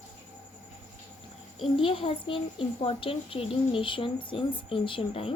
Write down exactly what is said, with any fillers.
India has been an important trading nation since ancient times.